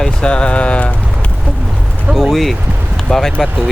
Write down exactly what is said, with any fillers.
Sa Tuwi. Bakit ba Tuwi?